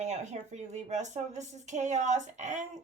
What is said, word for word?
out here for you, Libra. So this is chaos, and